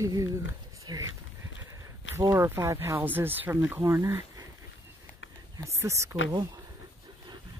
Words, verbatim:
two, three, four or five houses from the corner. That's the school.